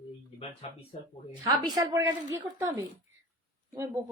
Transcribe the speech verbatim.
ছাব্বিশ সাল পরে গেছে, বিয়ে করতে হবে? তুমি